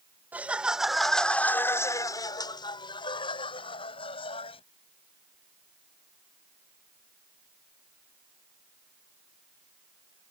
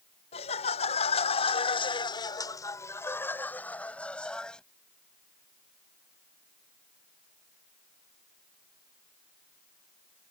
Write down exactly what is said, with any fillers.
(no speech)